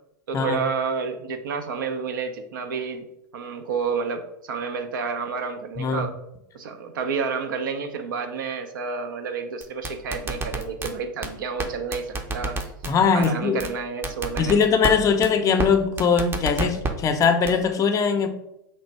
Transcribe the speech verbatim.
तो थोड़ा हाँ जितना समय भी मिले, जितना भी हमको मतलब समय मिलता है आराम आराम करने का, हाँ तो सब- तभी आराम कर लेंगे। फिर बाद में ऐसा मतलब एक दूसरे को शिकायत नहीं करेंगे कि भाई थक गया हूँ, चल नहीं सकता, हाँ आराम इसी करना है, सोना है। इसीलिए तो मैंने सोचा था कि हम लोग को जैसे छः सात बजे तक सो जाएंगे।